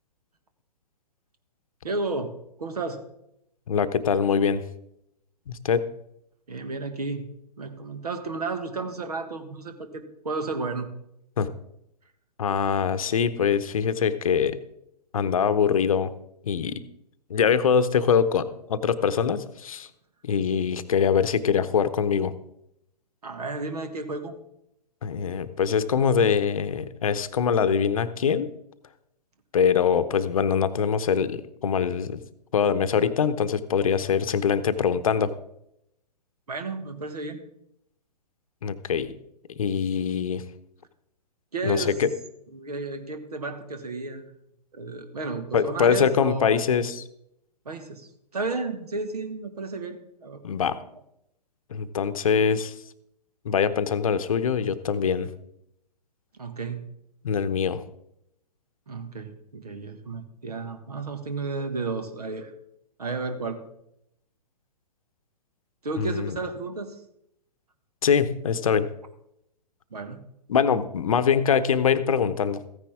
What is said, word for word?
Diego, ¿cómo estás? Hola, ¿qué tal? Muy bien. ¿Usted? Bien, bien aquí. Me comentabas que me andabas buscando hace rato. No sé para qué puedo ser bueno. Ah, sí, pues fíjese que andaba aburrido y ya había jugado este juego con otras personas y quería ver si quería jugar conmigo. A ver, dime de qué juego. Eh, pues es como de, es como la adivina quién, pero pues bueno, no tenemos el, como el juego de mesa ahorita, entonces podría ser simplemente preguntando. Bueno, me parece bien. Ok, y no sé qué, ¿Quieres qué, qué temática sería? Eh, bueno, pu- puede ser personajes con o países, países. Está bien, sí, sí, me parece bien. A ver, va. Entonces, vaya pensando en el suyo y yo también ok, en el mío. ok, ok, ya, déjame- ya más o menos tengo de, de dos. Ahí, ahí a ver cuál. ¿Tú quieres empezar las Mm, preguntas? sí, está bien. Bueno, Bueno, más bien cada quien va a ir preguntando.